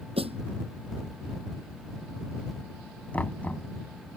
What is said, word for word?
(no speech)